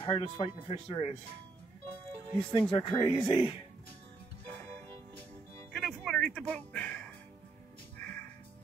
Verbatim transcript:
Hardest fighting fish there is. These things are crazy. Get out from underneath the boat.